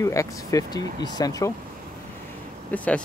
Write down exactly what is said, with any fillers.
X fifty Essential. This S